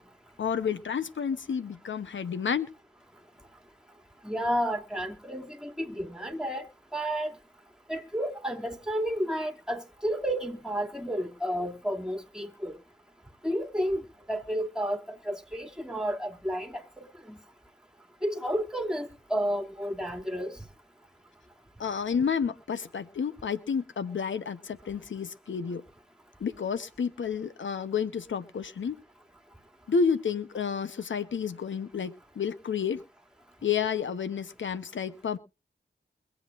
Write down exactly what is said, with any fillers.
Or will transparency become a demand? Yeah, transparency will be demanded, but the true understanding might uh, still be impossible uh, for most people. Do you think that will cause a frustration or a blind acceptance? Which outcome is uh, more dangerous? Uh, in my m- perspective, I think a blind acceptance is scarier because people are going to stop questioning. Do you think uh, society is going like will create A I awareness camps like pub